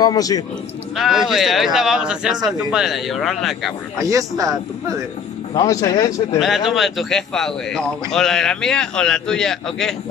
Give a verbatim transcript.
Vamos a ir. No, güey, ahorita vamos a hacer una tumba de la Llorona, cabrón. Ahí está, tumba de... No, esa ya es de... La tumba de tu jefa, güey. No, güey. O la de la mía o la tuya, ¿ok?